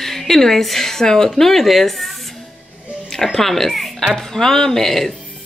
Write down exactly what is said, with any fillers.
Anyways, so ignore this. I promise. I promise.